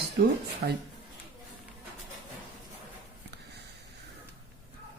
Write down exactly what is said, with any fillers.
to five.